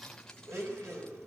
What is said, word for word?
eight